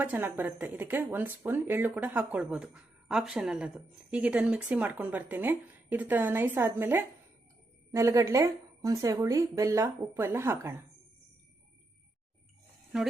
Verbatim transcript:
ಚೆನ್ನಾಗಿ ಬರುತ್ತೆ. ಇದಕ್ಕೆ ಒಂದು ಸ್ಪೂನ್ ಎಳ್ಳು ಕೂಡ ಹಾಕ್ಕೊಳ್ಬೋದು, ಆಪ್ಷನಲ್ ಅದು. ಈಗ ಇದನ್ನು ಮಿಕ್ಸಿ ಮಾಡ್ಕೊಂಡು ಬರ್ತೀನಿ. ಇದು ತ ನೈಸ್ ಆದಮೇಲೆ ನೆಲಗಡಲೆ, ಹುಣಸೆ ಹುಳಿ, ಬೆಲ್ಲ, ಉಪ್ಪು ಎಲ್ಲ ಹಾಕೋಣ. ನೋಡಿ